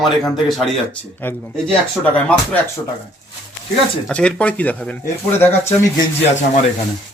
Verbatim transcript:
আমার এখান থেকে শাড়ি যাচ্ছে একদম এই যে একশো টাকায়, মাত্র একশো টাকায়। ঠিক আছে, আচ্ছা এরপরে কি দেখাবেন? এরপরে দেখাচ্ছি আমি গেঞ্জি আছে আমার এখানে।